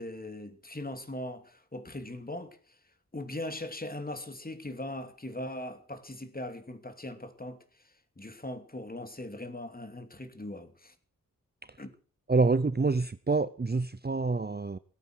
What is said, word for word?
de financement auprès d'une banque, ou bien chercher un associé qui va, qui va participer avec une partie importante du fonds pour lancer vraiment un, un truc de wow. Alors écoute, moi je suis pas, je suis pas, euh,